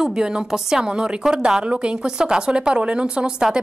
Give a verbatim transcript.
dubbio, e non possiamo non ricordarlo, che in questo caso le parole non sono state